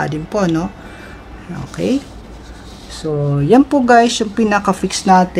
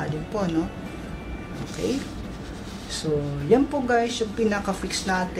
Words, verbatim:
din po, no? Okay. So, yan po guys, yung pinaka-fix natin.